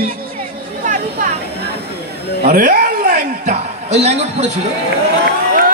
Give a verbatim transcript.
আরে ল্যাংটা ওই ল্যাঙ্গট পড়েছিল